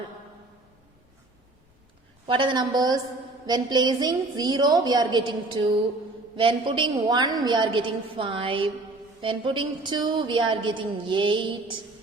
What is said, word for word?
What are the numbers? When placing zero, we are getting two. When putting one, we are getting five. When putting two, we are getting eight.